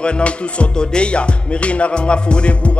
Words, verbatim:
Renang tout soto deya, mirina ranga fure bura.